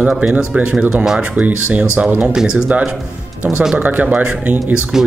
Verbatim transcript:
apenas preenchimento automático e senha salva não tem necessidade. Então você vai tocar aqui abaixo em excluir.